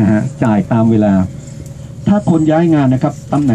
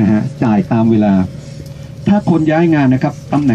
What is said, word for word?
นะฮะจ่ายตามเวลาถ้าคนย้ายงานนะครับตำแหน่ง